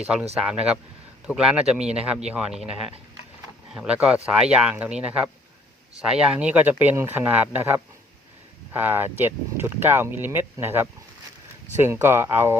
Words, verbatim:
สองหนึ่งสามนะครับทุกร้านน่าจะมีนะครับยี่ห้อนี้นะฮะแล้วก็สายยางตรงนี้นะครับสายยางนี้ก็จะเป็นขนาดนะครับอ่า เจ็ดจุดเก้า มิลลิเมตรนะครับซึ่งก็เอา